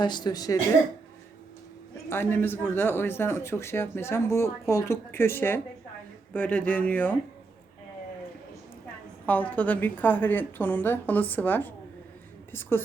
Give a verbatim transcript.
Taş döşeli. Annemiz burada. O yüzden çok şey yapmayacağım. Bu koltuk köşe. Böyle dönüyor. Altta da bir kahve tonunda halısı var. Psikos